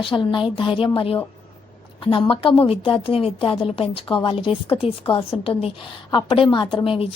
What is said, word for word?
అవకాశాలు ఉన్నాయి. ధైర్యం మరియు నమ్మకము విద్యార్థిని విద్యార్థులు పెంచుకోవాలి. రిస్క్ తీసుకోవాల్సి ఉంటుంది. అప్పుడే మాత్రమే విజయం